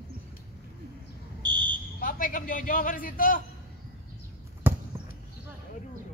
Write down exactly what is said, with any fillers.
Papa, kamu jauh-jauh dari situ.